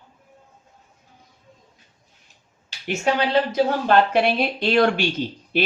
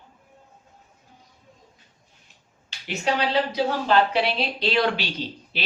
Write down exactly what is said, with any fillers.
इसका मतलब जब हम बात करेंगे ए और बी की, ए